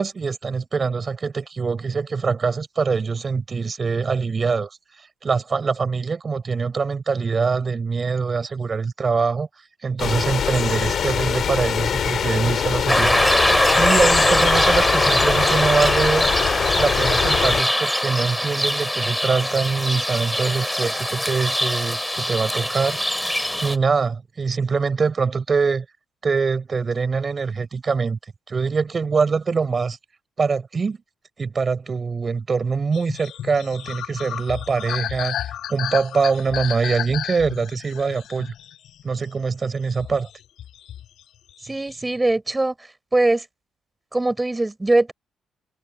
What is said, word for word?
y están esperando a que te equivoques y a que fracases para ellos sentirse aliviados. Las fa- la familia, como tiene otra mentalidad del miedo, de asegurar el trabajo, entonces emprender es terrible para ellos y prefieren irse a la oficina. Y hay personas a las que simplemente no vale la pena contarles porque no entienden de qué se trata ni saben todo el esfuerzo que te, que, que te va a tocar ni nada. Y simplemente de pronto te, te, te drenan energéticamente. Yo diría que guárdatelo más para ti y para tu entorno muy cercano. Tiene que ser la pareja, un papá, una mamá y alguien que de verdad te sirva de apoyo. No sé cómo estás en esa parte. Sí, sí, de hecho, pues, como tú dices, yo he